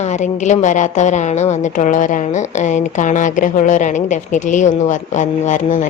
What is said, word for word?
ആരെങ്കിലും വരാത്തവരാണ്, വന്നിട്ടുള്ളവരാണ്, കാണാൻ ആഗ്രഹമുള്ളവരാണെങ്കിൽ ഡെഫിനറ്റ്ലി ഒന്ന് വന്ന് വരുന്നത്